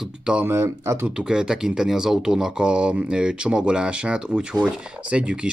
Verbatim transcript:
tudtam, át tudtuk tekinteni az autónak a csomagolását, úgyhogy szedjük is